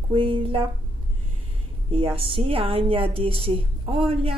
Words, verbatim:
tranquila. E a Cianha disse: olha,